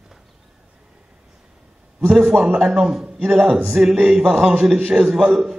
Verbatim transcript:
Vous allez voir un homme, il est là, zélé, il va ranger les chaises, il va